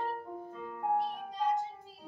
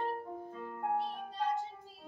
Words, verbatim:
(no speech)